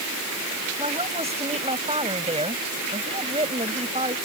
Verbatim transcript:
My hope was to meet my father there, and he had written that he thought